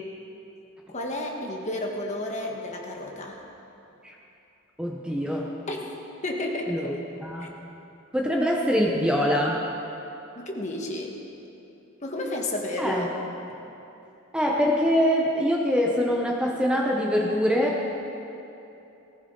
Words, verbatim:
Qual è il vero colore della carota? Oddio. Allora, potrebbe essere il viola. Ma che dici? Ma come fai a saperlo? Eh, eh, perché io che sono un'appassionata di verdure,